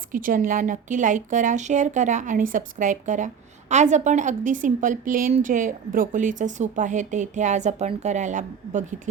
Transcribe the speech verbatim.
किचनला नक्की लाईक करा, शेअर करा आणि सबस्क्राईब करा। आज आपण अगदी सिंपल प्लेन जे ब्रोकोलीचं सूप आहे ते इथे आज आपण करायला बघितलं